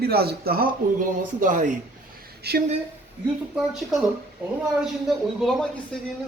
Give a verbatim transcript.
birazcık daha uygulaması daha iyi. Şimdi YouTube'dan çıkalım. Onun haricinde uygulamak istediğiniz